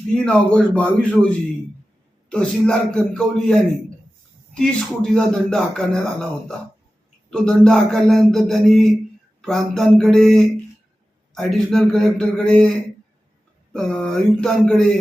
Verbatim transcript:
तीन ऑगस्ट बावीस रोजी तहसीलदार कणकवली यांनी तीस कोटीचा दंड आकारण्यात आला होता. तो दंड आकारल्यानंतर त्यांनी प्रांतांकडे, ॲडिशनल कलेक्टरकडे, आयुक्तांकडे